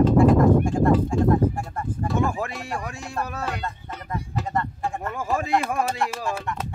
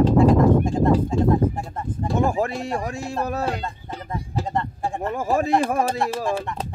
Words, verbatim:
বলো হরি হরি বলো বলো হরি হরি বল।